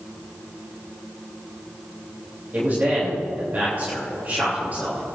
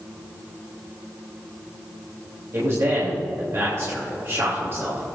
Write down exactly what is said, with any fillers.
It was then that Baxter shot himself.